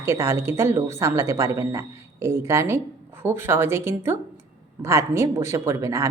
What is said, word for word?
থাকে তাহলে কিন্তু আর লোভ সামলাতে পারবেন না। এই কারণে খুব সহজে কিন্তু ভাত নিয়ে বসে পড়বেন।